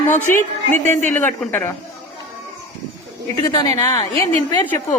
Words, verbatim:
మోక్షి మీరు దేంతో ఇల్లు కట్టుకుంటారు? ఇటుకతోనేనా? ఏం దీని పేరు చెప్పు.